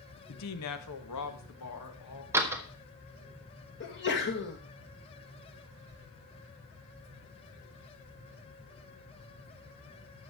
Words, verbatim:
The D Natural robs the bar of all.